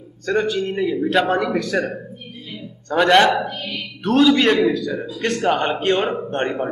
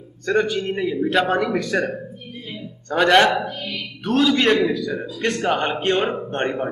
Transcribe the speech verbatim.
सिर्फ चीनी नहीं है, मीठा पानी मिक्सचर है, समझ आया? दूध भी एक मिक्सचर है, किसका? हल्के और भारी पानी।